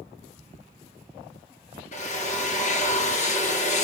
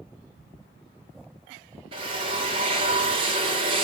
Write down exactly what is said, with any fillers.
(no speech)